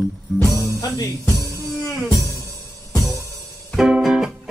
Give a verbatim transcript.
ท่านพี่